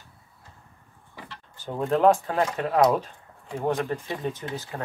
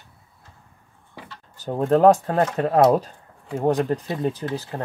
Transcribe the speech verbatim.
So with the last connector out, it was a bit fiddly to disconnect.